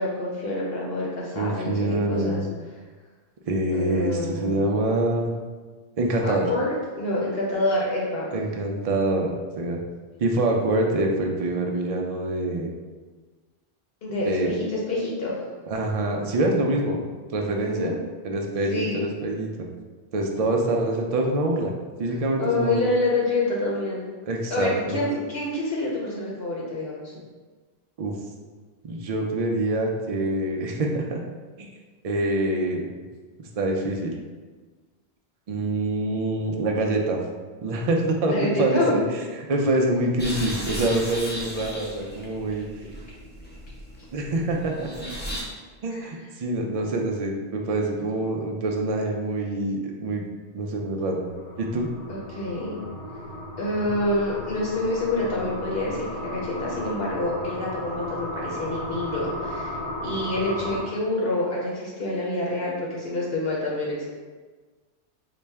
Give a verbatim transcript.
confiable para poder ¿Cómo se casarnos y esas cosas. llama? Eh, este se llama Encantador. Awkward, no, encantador, epa. Encantador. Sí. Y fue Awkward, eh, fue el primer villano de... De eh, espejito, espejito. ajá, si ves lo mismo, referencia, el espejito, el Sí. espejito. Entonces todo está relacionado, todo es una burla, físicamente es una Ay, la burla. de la galleta también. A ver, Exacto. ¿quién, quién, quién sería tu personaje favorito, digamos? Uf, yo creería que eh, está difícil. Mm, la galleta. La verdad ¿La me galleta? parece, me parece muy cringy. O sea, me parece muy rara, o sea, como muy... Sí, no, no sé, no sé. Me parece como un personaje muy, muy, no sé, muy raro. ¿Y tú? Ok. Um, no estoy muy segura, también podría decir que la galleta, sin embargo, el gato con patas me parece divino. Y el hecho de que Burro haya existido en la vida real, porque si no estoy mal también es